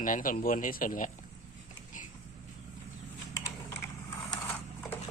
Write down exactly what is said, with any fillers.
นั้นสมบูรณ์ที่สุดแล้ว